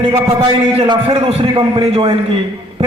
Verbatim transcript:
का पता ही नहीं चला, फिर दूसरी कंपनी ज्वाइन की।